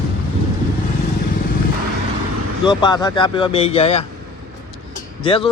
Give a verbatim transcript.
જો પાછા ચા પીવા બેસી જાય જે